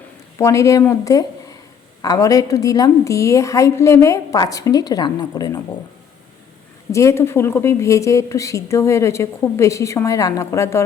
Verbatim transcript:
পনিরের মধ্যে আবারও একটু দিলাম, দিয়ে হাই ফ্লেমে পাঁচ মিনিট রান্না করে নেব। যেহেতু ফুলকপি ভেজে একটু সিদ্ধ হয়ে রয়েছে, খুব বেশি সময় রান্না করার দরকার